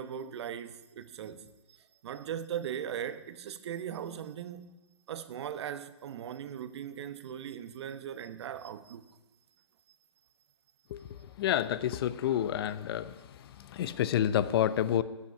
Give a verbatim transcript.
about life itself. Not just the day ahead, it's scary how something as small as a morning routine can slowly influence your entire outlook. Yeah, that is so true, and uh, especially the part about